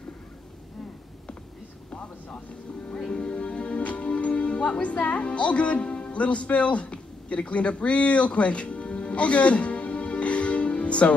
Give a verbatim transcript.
This guava sauce is great. What was that? All good. Little spill. Get it cleaned up real quick. All good.